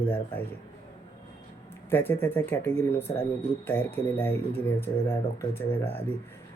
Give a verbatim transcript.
पाहिजे. त्याच्या त्याच्या कॅटेगरीनुसार आम्ही ग्रुप तयार केलेले आहे. इंजिनिअरचा वेगळा, डॉक्टरचा वेगळा, आधी